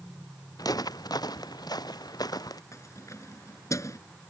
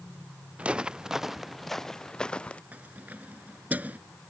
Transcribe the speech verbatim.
(no speech)